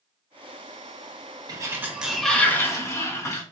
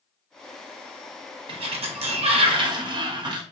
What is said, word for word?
(no speech)